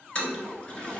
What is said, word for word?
(no speech)